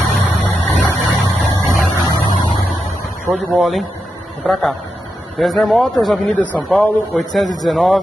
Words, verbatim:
Show de bola, hein? Vem pra cá. Dresner Motors, Avenida São Paulo, oitocentos e dezenove.